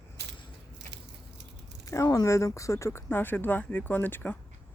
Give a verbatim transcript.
А вон видно кусочок, наші два віконечка.